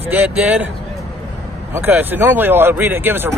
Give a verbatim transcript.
Dead, dead. Okay, so normally I'll read it, give us a